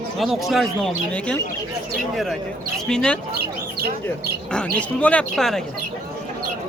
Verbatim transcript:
Mana qushlaringiz nomi nima ekan? Spinner aka. Spinner? Spinner. Nech pul bo'lyapti pariga?